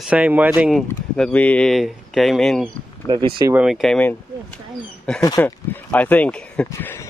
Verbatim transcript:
Same wedding that we came in, that we see when we came in. Yes, I know. I think.